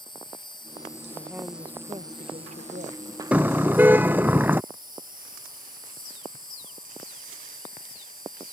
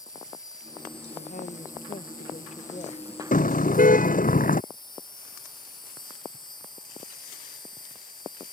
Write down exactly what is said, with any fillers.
hand was pressed against the breast.